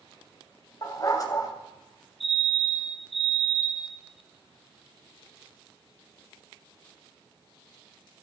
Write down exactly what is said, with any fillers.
(no speech)